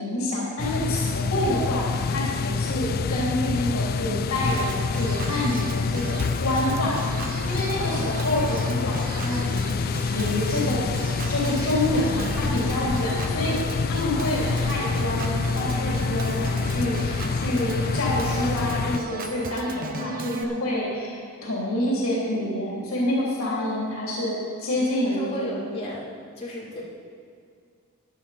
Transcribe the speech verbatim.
影响，但是词汇的话，它其实是跟那个古代人是暗指这个官话，因为那个时候的这个它与这个这个中原啊，它比较远，所以他们会有太多太多去去教书啊，一些对当时啊，就是会统一一些语言，所以那个发音它是接近于会有一点就是。